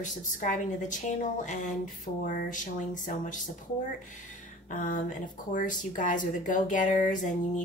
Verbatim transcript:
for subscribing to the channel and for showing so much support. Um, and of course, you guys are the go-getters, and you need